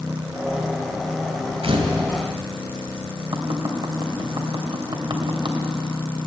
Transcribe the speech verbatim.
(no speech)